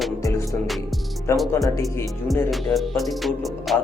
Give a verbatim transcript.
తెలుస్తుంది. ప్రముఖ నటికి జూనియర్ ఎన్టీఆర్ పది కోట్లు